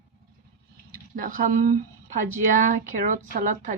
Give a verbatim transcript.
Nak kham bhajia carrot salad tadi